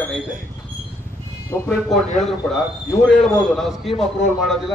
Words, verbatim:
ಐತೆ. Supreme court ಹೇಳಿದ್ರು ಕೂಡ ಇವ್ರು ಹೇಳ್ಬೋದು ನಾವು ಸ್ಕೀಮ್ ಅಪ್ರೂವಲ್ ಮಾಡೋದಿಲ್ಲ,